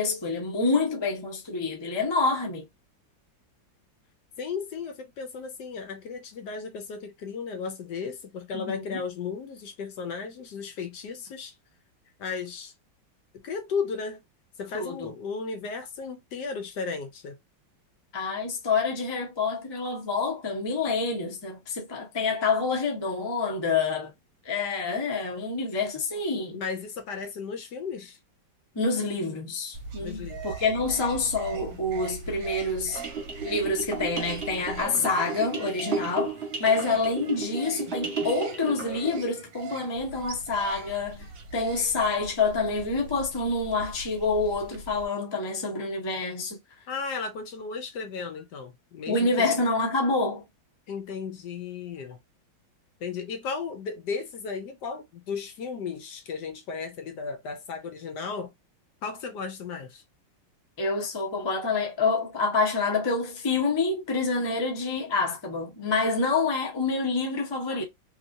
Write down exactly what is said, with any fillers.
Ele é muito bem construído, ele é enorme. Sim, sim, eu fico pensando assim, a criatividade da pessoa que cria um negócio desse, porque ela vai criar os mundos, os personagens, os feitiços, as... cria tudo, né? Você faz um, um universo inteiro diferente. A história de Harry Potter, ela volta milênios, né? Você tem a Távola Redonda, é, é um universo assim. Mas isso aparece nos filmes? Nos livros. Porque não são só os primeiros livros que tem, né? Que tem a, a saga original, mas além disso tem outros livros que complementam a saga. Tem o site, que ela também vive postando um artigo ou outro falando também sobre o universo. Ah, ela continua escrevendo, então. Mesmo o universo que... não acabou. Entendi. Entendi. E qual desses aí, qual dos filmes que a gente conhece ali da, da saga original, qual que você gosta mais? Eu sou completamente eu, apaixonada pelo filme Prisioneiro de Azkaban, mas não é o meu livro favorito.